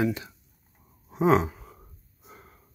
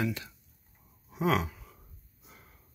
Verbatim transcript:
And, huh.